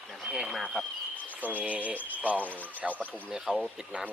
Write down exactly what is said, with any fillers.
น้ำแห้งมากครับช่วงนี้คลองแถวปทุมเนี่ยเขาปิดน้ำ